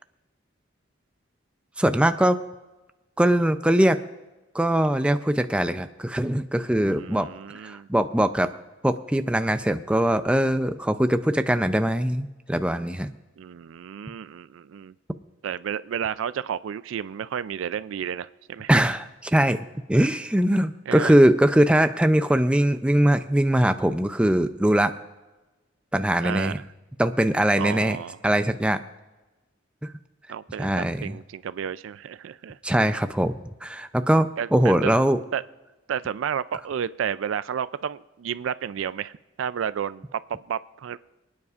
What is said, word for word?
ส่วนมากก็ก็ก็เรียกก็เรียกผู้จัดการเลยครับก็คือก็คืออืบอกมบอกบอกกับพวกพี่พนักงานเสิร์ฟก็ว่าเออขอคุยกับผู้จัดการหน่อยได้ไหมอะไรประมาณนี้ฮะอืมอืมอืมอืมแต่เวลาเวลาเขาจะขอคุยทุกทีมันไม่ค่อยมีแต่เรื่องดีเลยนะใช่ไหมใช่ใช่ไหมก็คือก็คือถ้าถ้ามีคนวิ่งวิ่งมาวิ่งมาหาผมก็คือรู้ละปัญหาอ่าแน่ๆต้องเป็นอะไรอ๋อแน่ๆอะไรสักอย่างต้องเป็นใช่ทำเพลงจิงเกิลเบลใช่ไหม ใช่ครับผมแล้วก็แต่โอ้โหแต่แต่แล้วแต่แต่ส่วนมากเราก็เออแต่เวลาเขาเราก็ต้องยิ้มรับอย่างเดียวไหมถ้าเวลาโดนปั๊บปั๊บปั๊บ